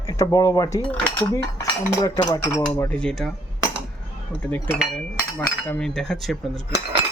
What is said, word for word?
একটা বড় বাটি, খুবই সুন্দর একটা বাটি, বড় বাটি যেটা, ওটা দেখতে পারেন। বাটিটা আমি দেখাচ্ছি আপনাদেরকে।